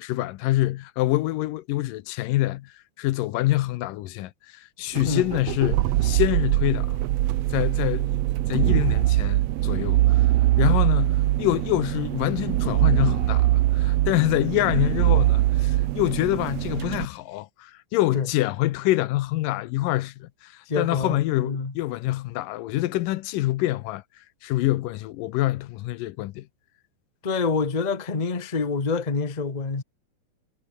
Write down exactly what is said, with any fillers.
直板，它是呃维维维维维指前一代是走完全横打路线，许昕呢是先是推挡，在在在一零年前左右，然后呢又又是完全转换成横打了，但是在一二年之后呢，又觉得吧这个不太好，又捡回推挡跟横打一块使，但到后面又又完全横打了。我觉得跟他技术变化是不是也有关系？我不知道你同不同意这个观点。对，我觉得肯定是，我觉得肯定是有关系。